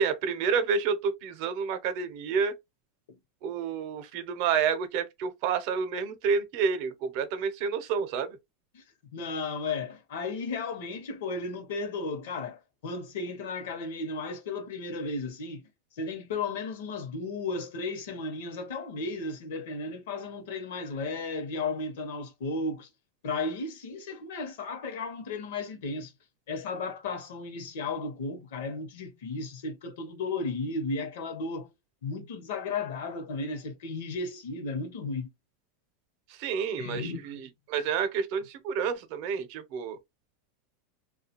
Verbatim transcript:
É a primeira vez que eu tô pisando numa academia, o filho do Maego quer que eu faça o mesmo treino que ele, completamente sem noção, sabe? Não, é. Aí realmente, pô, ele não perdoou. Cara, quando você entra na academia, ainda mais pela primeira vez assim, você tem que pelo menos umas duas, três semaninhas, até um mês, assim, dependendo, e fazendo um treino mais leve, aumentando aos poucos, para aí sim você começar a pegar um treino mais intenso. Essa adaptação inicial do corpo, cara, é muito difícil, você fica todo dolorido, e é aquela dor muito desagradável também, né? Você fica enrijecido, é muito ruim. Sim, mas, mas é uma questão de segurança também. Tipo,